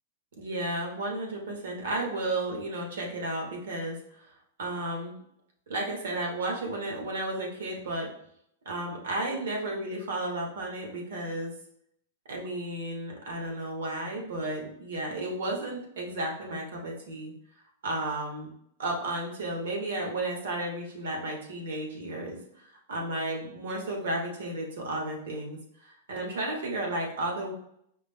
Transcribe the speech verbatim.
Yeah, one hundred percent. I will, you know, check it out because, um, like I said, I've watched it when I when I was a kid, but, um, I never really followed up on it because, I mean, I don't know why, but yeah, it wasn't exactly my cup of tea, um, up until maybe I when I started reaching, like, my teenage years, um, I more so gravitated to other things, and I'm trying to figure out, like, other